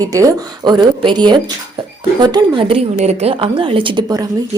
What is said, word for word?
ஒரு பெரிய ஹோட்டல் மாதிரி ஒன்று இருக்குது, அங்கே அழைச்சிட்டு போகிறாங்க.